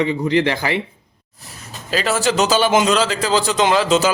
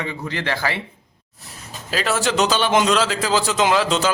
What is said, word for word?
ঘুরিয়ে দেখাই। এটা হচ্ছে দোতলা বন্ধুরা, দেখতে পাচ্ছ তোমরা দোতলা।